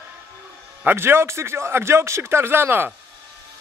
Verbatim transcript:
A gdzie okrzyk, a gdzie okrzyk Tarzana?